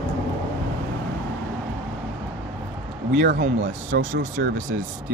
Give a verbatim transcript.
We are homeless. Social services.